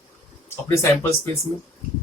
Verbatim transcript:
अपने sample space में।